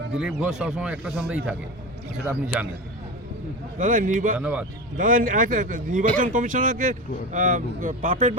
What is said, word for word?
দিলীপ ঘোষ সবসময় একটা সন্দেহই থাকে, সেটা আপনি জানেন। দাদা ধন্যবাদ। দাদা নির্বাচন কমিশনারকে পাপেট